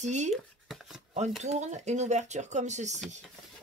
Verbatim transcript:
ici, on tourne une ouverture comme ceci.